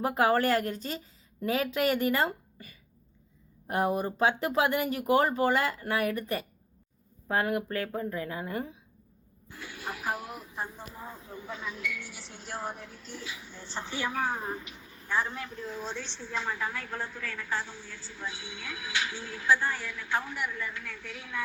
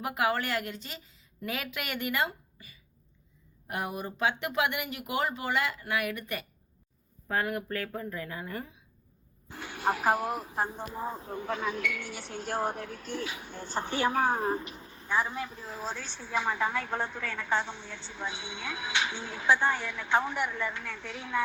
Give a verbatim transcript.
ரொம்ப கவலையாகிருச்சு. நேற்றைய தினம் ஒரு பத்து பதினஞ்சு கோல் போல் நான் எடுத்தேன். பாருங்கள், ப்ளே பண்ணுறேன். நான் அக்காவோ தங்கமோ ரொம்ப நன்றி. நீங்கள் செஞ்ச உதவிக்கு சத்தியமாக யாருமே இப்படி ஒரு உதவி செய்ய மாட்டாங்க. இவ்வளோ தூரம் எனக்காக முயற்சி பார்த்தீங்க. நீங்கள் இப்போ தான் என்ன கவுண்டரில் இருந்தேன் தெரியுமா?